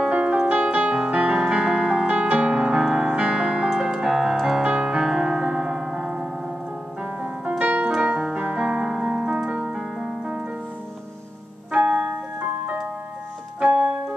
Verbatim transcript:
(no speech)